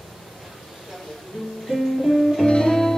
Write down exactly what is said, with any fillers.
(no speech)